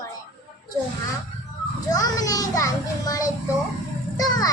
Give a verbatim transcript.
જો હા જો મને ગાંધી મળે તો